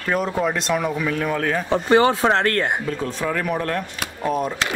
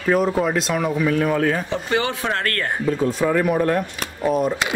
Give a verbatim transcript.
Pure quality sound आपको मिलने वाली है और प्योर फरारी है, बिल्कुल फरारी मॉडल है। और